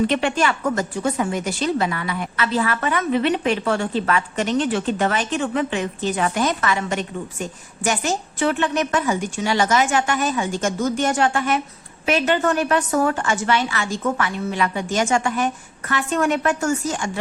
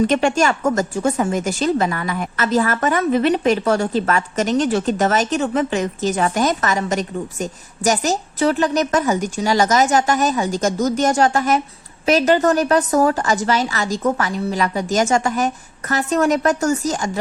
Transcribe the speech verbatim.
उनके प्रति आपको बच्चों को संवेदनशील बनाना है। अब यहाँ पर हम विभिन्न पेड़ पौधों की बात करेंगे जो कि दवाई के रूप में प्रयोग किए जाते हैं पारंपरिक रूप से। जैसे चोट लगने पर हल्दी चूना लगाया जाता है, हल्दी का दूध दिया जाता है, पेट दर्द होने पर सौंठ, अजवाइन आदि को पानी में मिलाकर दिया जाता है, खांसी होने पर तुलसी, अदरक